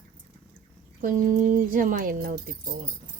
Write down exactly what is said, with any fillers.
கொஞ்சமாக எண்ணெய் ஊற்றிப்போம்.